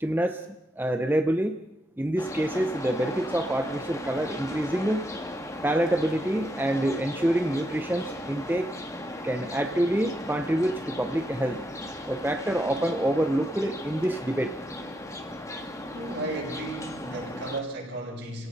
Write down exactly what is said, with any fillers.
stimulus uh, reliably. In these cases, the benefits of artificial color increasing palatability and ensuring nutrition intake can actively contribute to public health, a factor often overlooked in this debate. I agree that color psychology is